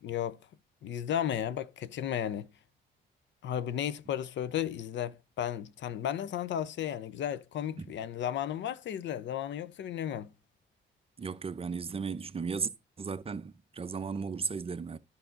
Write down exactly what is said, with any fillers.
Yok. İzle ama ya bak kaçırma yani. Harbi neyse parası öde izle. Ben sen benden sana tavsiye yani. Güzel komik yani zamanın varsa izle. Zamanın yoksa bilmiyorum. Yok yok, ben izlemeyi düşünüyorum. Yazın zaten biraz zamanım olursa izlerim eğer.